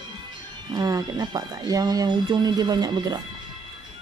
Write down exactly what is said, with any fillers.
Ha, nampak tak? Yang yang ujung ni dia banyak bergerak.